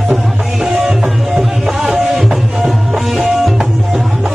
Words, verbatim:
(no speech)